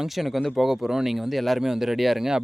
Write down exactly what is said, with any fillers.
ஃபங்க்ஷனுக்கு வந்து போக போகிறோம். நீங்கள் வந்து எல்லாருமே வந்து ரெடியாக இருங்க.